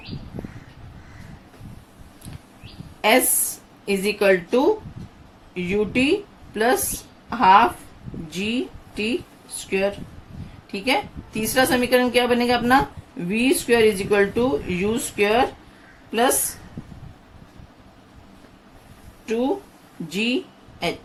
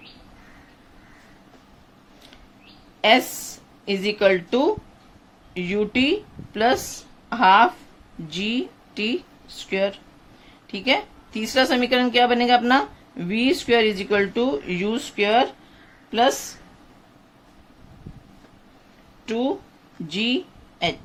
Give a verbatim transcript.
S is equal to U T plus half G T square. ठीक है, तीसरा समीकरण क्या बनेगा अपना, V square is equal to you square plus two ji